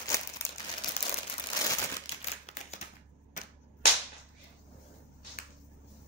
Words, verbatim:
(no speech)